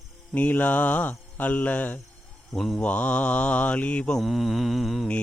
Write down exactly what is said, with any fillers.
நிலா அல்ல உன் வாலிபம்